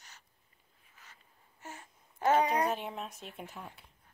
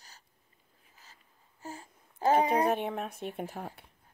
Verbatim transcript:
Get those out of your mouth so you can talk.